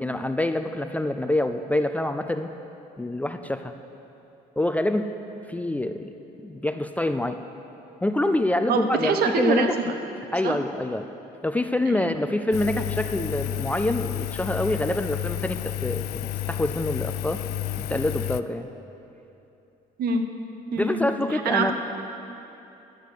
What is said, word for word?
يعني عن باقي الافلام الاجنبيه وباقي الافلام عامه الواحد شافها، هو غالبا في بياخدوا ستايل معين، هم كلهم بيقلدوا اه بتعيش على فيلم رسمه. ايوه ايوه ايوه لو في فيلم لو في فيلم نجح بشكل معين اتشهر قوي، غالبا الافلام الثانيه بتستحوذ منه الافكار بتقلده بدرجه يعني. ديفلز ادفوكيت انا